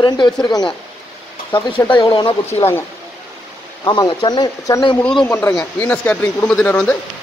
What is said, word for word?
ரெண்டு வச்சுருக்கோங்க, சஃபிஷியண்ட்டாக எவ்வளோ வேணால் குடிச்சிக்கலாங்க. ஆமாங்க, சென்னை சென்னை முழுவதும் பண்ணுறேங்க. வீனஸ் கேட்ரிங் குடும்பத்தினர் வந்து